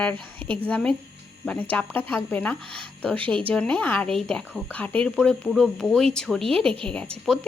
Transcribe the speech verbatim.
আর এক্সামে মানে চাপটা থাকবে না, তো সেই জন্যে। আর এই দেখো খাটের উপরে পুরো বই ছড়িয়ে রেখে গেছে।